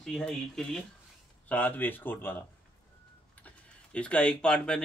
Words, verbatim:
है ईद के लिए, साथ वेस्ट कोट वाला। इसका एक पार्ट मैंने